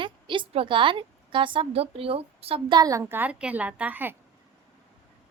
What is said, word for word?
इस प्रकार का शब्द प्रयोग शब्दालंकार कहलाता है।